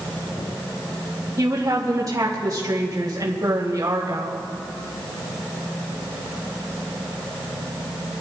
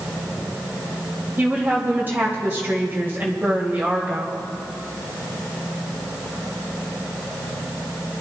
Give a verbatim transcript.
He would have them attack the strangers and burn the Argo.